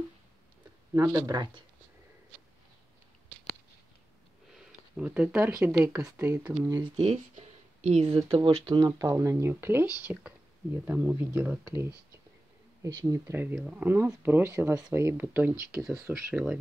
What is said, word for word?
надо брать. Вот эта орхидейка стоит у меня здесь. И из-за того, что напал на нее клещик, я там увидела клещ, я еще не травила, она сбросила свои бутончики, засушила.